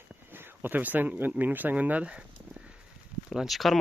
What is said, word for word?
Otobüsten minibüsten gönderdi. Buradan çıkar mı?